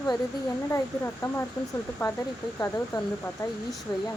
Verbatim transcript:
வருது, என்னடா இது ரத்தமாக இருக்குன்னு சொல்லிட்டு பதறி போய் கதவு திறந்து பார்த்தா ஈஸ்வரி